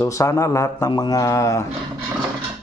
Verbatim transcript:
So sana lahat ng mga